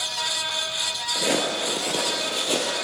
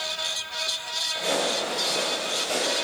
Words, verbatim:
(no speech)